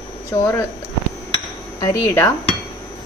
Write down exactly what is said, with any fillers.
ചോറ് അരിയിടാം.